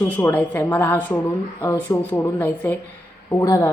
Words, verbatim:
Show सोडायचा आहे, मला हा सोडून शो सोडून जायचा आहे. उघडा दार.